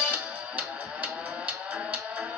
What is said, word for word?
(no speech)